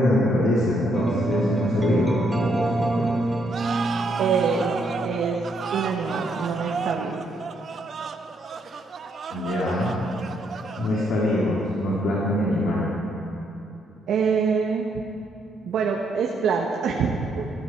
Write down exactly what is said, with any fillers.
nel paese vostro senza velo o solo quello? Ehm, ehm, fine no, non è stato. Ya, no está vivo, no planta ni animal. Eh, bueno, es planta.